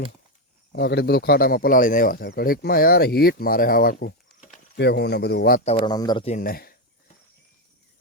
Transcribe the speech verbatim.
આગળ બધું ખાટામાં પલાળીને આવ્યા છે. ઘડીકમાં યાર હીટ મારે આવા આખું ભેહું ને બધું વાતાવરણ અંદરથી ને